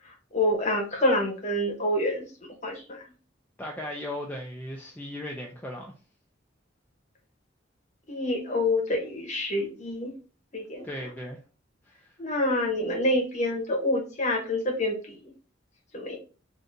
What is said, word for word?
我啊，克朗跟欧元是怎么换算啊？大概一欧等于十一瑞典克朗。一欧等于十一瑞典克朗。对对，那你们那边的物价跟这边比怎么样？